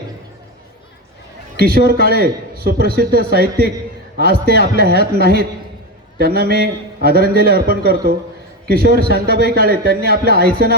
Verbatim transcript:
किशोर काळे सुप्रसिद्ध साहित्यिक आज ते आपल्या ह्यात नाहीत, त्यांना मी आदरांजली अर्पण करतो. किशोर शांताबाई काळे त्यांनी आपल्या आईचं नाव